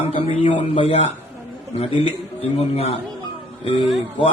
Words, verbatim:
Ang kami yun baya, nga dili, ingon nga, eh,